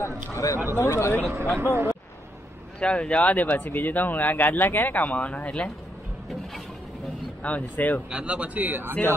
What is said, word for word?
ચાલ જવા દે પછી બીજું તો હું આ ગાદલા ક્યારે કામ આવવાના એટલે સેવ ગાદલા પછી